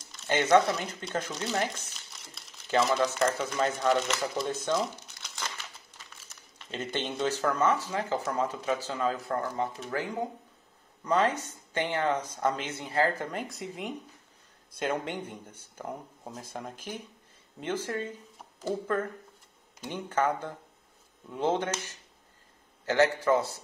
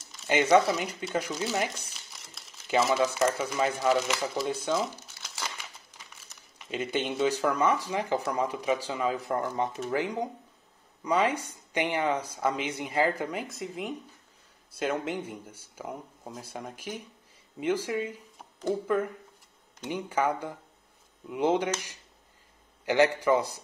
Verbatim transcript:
é exatamente o Pikachu V Max, que é uma das cartas mais raras dessa coleção. Ele tem dois formatos, né, que é o formato tradicional e o formato Rainbow. Mas tem as Amazing Rare também, que se vir, serão bem-vindas. Então, começando aqui, Milcery, Upper, Nincada, Loudred, Electros